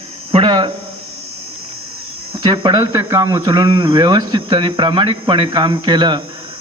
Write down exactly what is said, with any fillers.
पुढं जे पडेल ते काम उचलून व्यवस्थित आणि प्रामाणिकपणे काम केलं